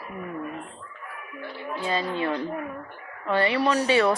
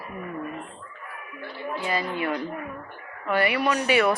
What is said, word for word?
Hmm. Yan yun. O, yung Monday, oh.